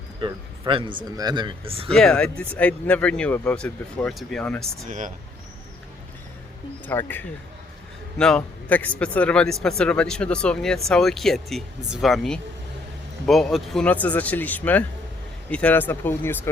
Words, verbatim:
your friends and enemies. Yeah, I did, I never knew about it before, to be honest. Yeah. Tak. No, tak spacerowali, spacerowaliśmy dosłownie całe Chieti z wami, bo od północy zaczęliśmy i teraz na południu skończyliśmy.